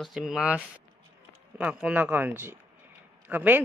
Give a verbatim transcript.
してみます。まあこんな感じ。ベン